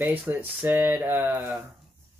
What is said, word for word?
basically it said, uh,